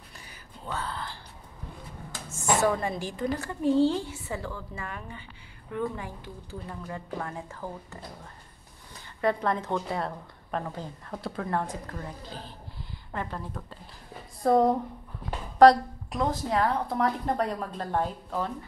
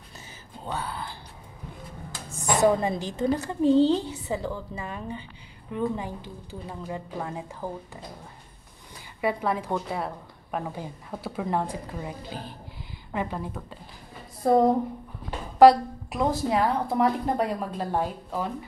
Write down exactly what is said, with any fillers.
Wow! So, nandito na kami sa loob ng room nine two two ng Red Planet Hotel. Red Planet Hotel. Paano ba yun? How to pronounce it correctly? Red Planet Hotel. So, pag close niya, automatic na ba yung magla-light on?